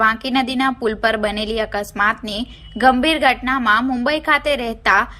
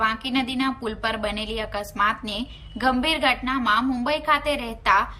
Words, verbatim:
વાંકી નદીના પુલ પર બનેલી અકસ્માતની ગંભીર ઘટનામાં મુંબઈ ખાતે રહેતા